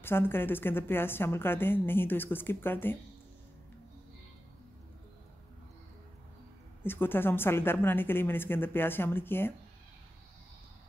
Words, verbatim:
पसंद करें तो इसके अंदर प्याज शामिल कर दें, नहीं तो इसको स्किप कर दें। इसको थोड़ा सा मसालेदार बनाने के लिए मैंने इसके अंदर प्याज शामिल किया है।